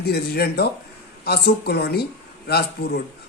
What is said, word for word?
the resident of Ashok Colony, Rajpur Road.